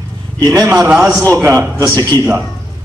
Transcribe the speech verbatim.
I nema razloga da se kida.